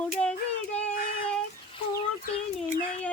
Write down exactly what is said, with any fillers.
ഉടവിടെ കൂട്ടിനിണയ